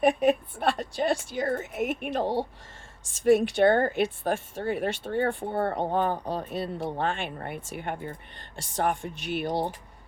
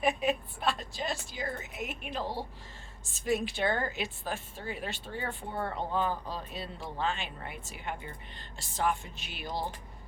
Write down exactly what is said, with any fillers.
It's not just your anal sphincter. It's the three. There's three or four along uh, in the line, right? So you have your esophageal